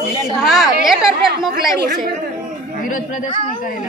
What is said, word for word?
હા letter pack મોકલાવ્યું છે વિરોધ પ્રદર્શન કરેલા